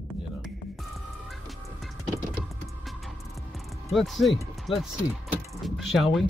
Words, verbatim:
you know. Let's see. Let's see. Shall we?